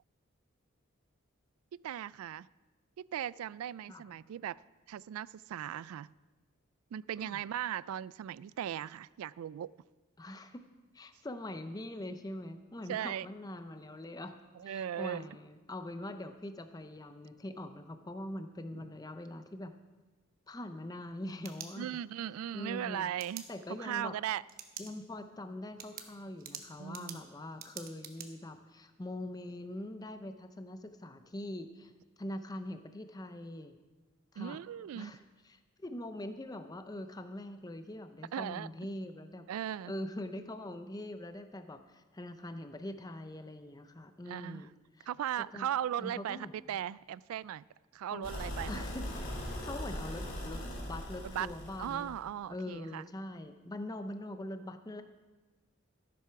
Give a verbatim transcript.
พี่แต่ค่ะพี่แต่จำได้ไหมสมัยที่แบบทัศนศึกษาค่ะมันเป็นยังไงบ้างอะตอนสมัยพี่แต่อะค่ะอยากรู้สมัยพี่เลยใช่ไหมเหมือนใช่แบบว่านานมาแล้วเลยอะเโอ้ยออเอาเป็นว่าเดี๋ยวพี่จะพยายามนึกให้ออกนะครับเพราะว่ามันเป็นวันระยะเวลาที่แบบผ่านมานานแล้วอะอืมอืมอืมอืมไม่เป็นไรแต่ก็คยังแบบร่าวๆก็ได้ยังพอจำได้คร่าวๆอยู่นะคะอืว่าแบบมว่าเคยมีแบบโมเมนต์ได้ไปทัศนศึกษาที่ธนาคารแห่งประเทศไทยอืค่ะ ม เป็นโมเมนต์ที่แบบว่าเออครั้งแรกเลยที่แบบได้เอเข้ามากรุงเทพแล้วแบบเออเออได้เข้ามากรุงเทพแล้วได้ไปแบบธนาคารแห่งประเทศไทยอะไรอย่างเงี้ยค่ะอือ่ามเขาพาก็จะเขาเอารถอะไรไปมันเขาก็เหมือน คะพี่แต่แอบแทรกหน่อยเขาเอาเอา รถอะไรไปคะ เขาเหมือนเอารถรถบัสรถรถบัสทัวร์บ้าอ๋อนนี่แหละอ๋อเออโอเคค่ะใช่บ้านนอกบ้านนอกก็รถบัสนั่นแหละ